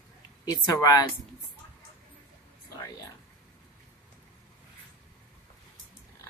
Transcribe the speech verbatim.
It's Horizons. Sorry, yeah.